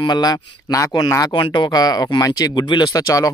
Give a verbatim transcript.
వల్ల నాకు నాకు అంటూ ఒక ఒక మంచి గుడ్ విల్ వస్తే చాలు.